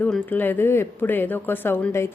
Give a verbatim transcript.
ఉండలేదు, ఎప్పుడు ఏదో ఒక సౌండ్ అయితే